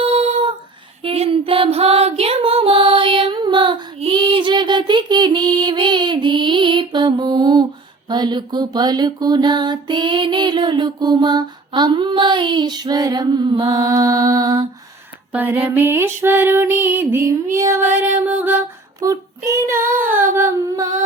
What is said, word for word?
ఎంత భాగ్యము మాయమ్మ ఈ జగతికి నీవే దీపము పలుకు పలుకున తేనెలొలుకుమా అమ్మ ఈశ్వరమ్మ పరమేశ్వరుని దివ్యవరముగా పుట్టినావమ్మ